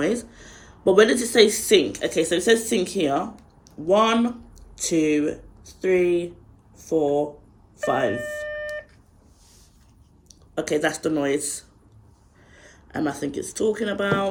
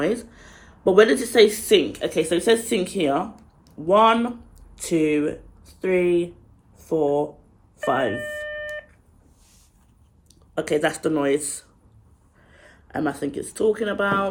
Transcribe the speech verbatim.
But where does it say sink? Okay, so it says sink here. One, two, three, four, five. Okay, that's the noise. And I think it's talking about.